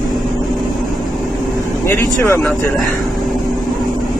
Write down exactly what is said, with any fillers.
Nie liczyłem na tyle.